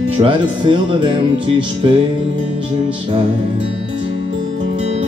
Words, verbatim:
Try to fill that empty space inside.